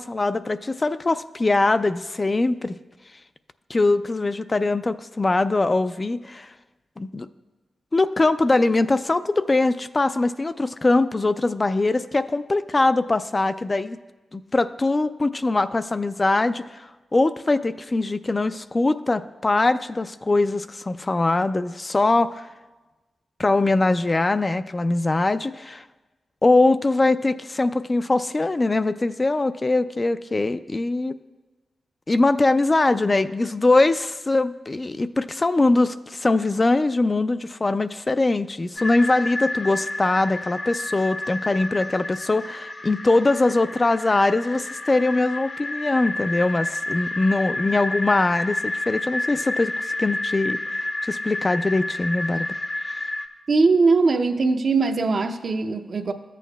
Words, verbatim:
salada pra ti. Sabe aquelas piadas de sempre que, o- que os vegetarianos estão acostumados a ouvir? No campo da alimentação, tudo bem, a gente passa, mas tem outros campos, outras barreiras que é complicado passar, que daí, para tu continuar com essa amizade, ou tu vai ter que fingir que não escuta parte das coisas que são faladas, só para homenagear, né, aquela amizade, ou tu vai ter que ser um pouquinho falciane, né? Vai ter que dizer, "Oh, ok, ok, ok", e, e manter a amizade, né? E os dois, eh, e, e porque são mundos que são visões de mundo de forma diferente. Isso não invalida tu gostar daquela pessoa, tu ter um carinho por aquela pessoa. Em todas as outras áreas vocês terem a mesma opinião, entendeu? Mas n- não, em alguma área isso é diferente. Eu não sei se eu estou conseguindo te, te explicar direitinho, Bárbara. Sim, não, eu entendi, mas eu acho que, igual